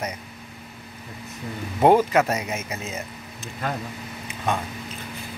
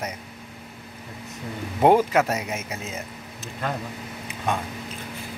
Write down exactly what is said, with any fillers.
है। अच्छा। बहुत खाता है गाय का लिए। हाँ।